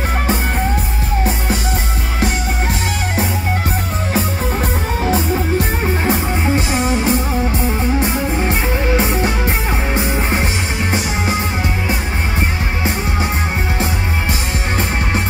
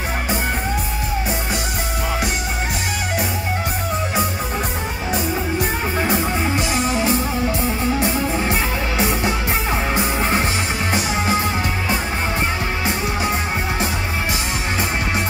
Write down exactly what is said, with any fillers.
(no speech)